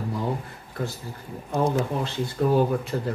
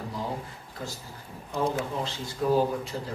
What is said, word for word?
Because all the horses go over to the